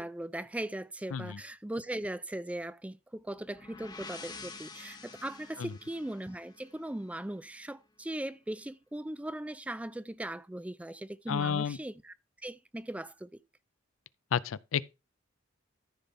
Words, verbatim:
লাগলো। দেখাই যাচ্ছে হুম, বা হুম। বোঝাই যাচ্ছে যে আপনি খু কতটা কৃতজ্ঞ তাদের প্রতি। আ তো আপনার কাছে হুম। কি মনে হয় যে কোন মানুষ সবচেয়ে বেশি কোন ধরনের সাহায্য দিতে আগ্রহী হয়? সেটা কি আম মানসিক, আর্থিক নাকি বাস্তবিক? আচ্ছা এক